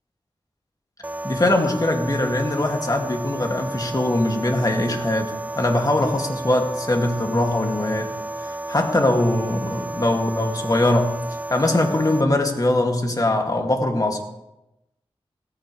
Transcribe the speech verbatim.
دي فعلا مشكلة كبيرة، لأن الواحد ساعات بيكون غرقان في الشغل ومش بيلحق يعيش حياته. أنا بحاول أخصص وقت ثابت للراحة والهوايات، حتى لو لو لو صغيرة. يعني مثلا كل يوم بمارس رياضة نص ساعة أو بخرج مع أصحابي.